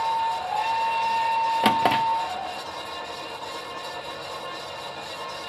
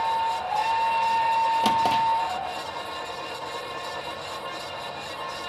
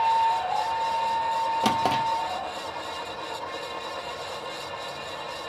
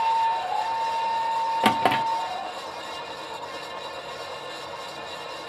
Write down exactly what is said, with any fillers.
(no speech)